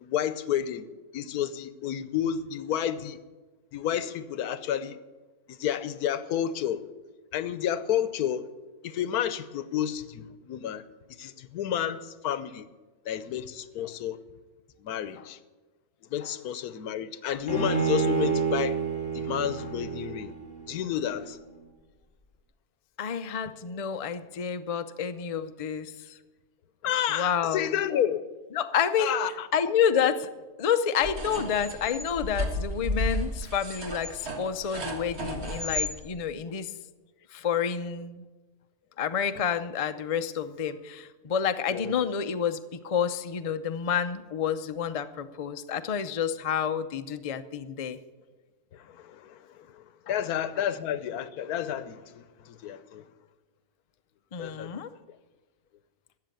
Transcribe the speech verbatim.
white wedding. It was the oyinbos, the white the the white people that actually is their is their culture. And in their culture, if a man should propose to the woman, it is the woman's family that is meant to sponsor the marriage. It's meant to sponsor the marriage, and the woman is also meant to buy the man's wedding ring. Do you know that? I had no idea about any of this. So you Wow. don't know? No, I mean, Ah, I knew that. No, see, I know that. I know that the women's family like sponsor the wedding in like you know in this foreign American and the rest of them. But like I did not know it was because you know the man was the one that proposed. I thought it's just how they do their thing there. that's how that's how they actually that's how they do do their thing. That's how they do.